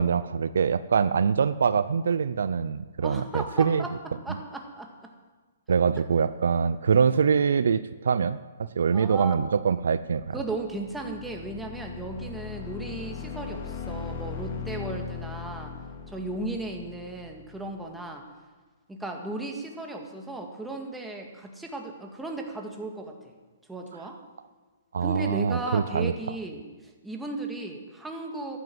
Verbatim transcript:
이랑 다르게 약간 안전바가 흔들린다는 그런 약간 스릴이 있거든요. 그래가지고 약간 그런 스릴이 좋다면 사실 월미도 가면 아, 무조건 바이킹을 가야 그거 돼요. 너무 괜찮은 게 왜냐면 여기는 놀이 시설이 없어. 뭐 롯데월드나 저 용인에 있는 그런 거나 그러니까 놀이 시설이 없어서 그런데 같이 가도 어, 그런데 가도 좋을 것 같아. 좋아, 좋아. 근데 아, 내가 그럼 다행이다. 계획이 이분들이 한국